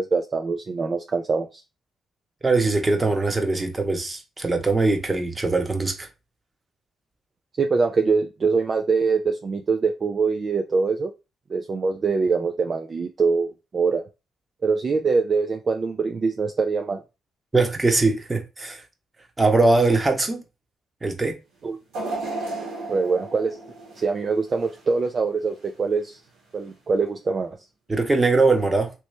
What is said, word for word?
gastamos y no nos cansamos. Claro, y si se quiere tomar una cervecita, pues se la toma y que el chofer conduzca. Sí, pues aunque yo, yo soy más de, de zumitos de jugo y de todo eso, de zumos de, digamos, de manguito, mora. Pero sí, de, de vez en cuando un brindis no estaría mal. ¿Verdad que sí? ¿Ha probado el Hatsu? ¿El té? Pues bueno, ¿cuál es? Sí, a mí me gusta mucho todos los sabores. ¿A usted cuál es, cuál, cuál le gusta más? Yo creo que el negro o el morado.